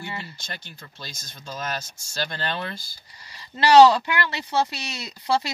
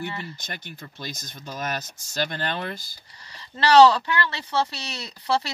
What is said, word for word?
We've been checking for places for the last seven hours. No, apparently Fluffy, Fluffy